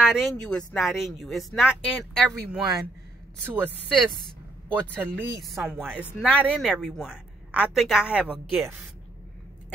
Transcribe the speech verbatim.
not in you, it's not in you. It's not in everyone to assist or to lead someone. It's not in everyone. I think I have a gift.